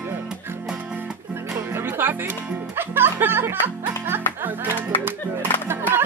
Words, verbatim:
Are we clapping?